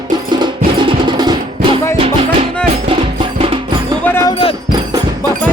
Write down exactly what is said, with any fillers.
बसाय बसायचं नाही, उभं राहूनच बसाय